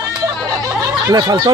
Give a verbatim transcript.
Le faltó